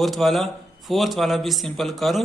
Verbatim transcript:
fourth वाला fourth वाला भी सिंपल कर्व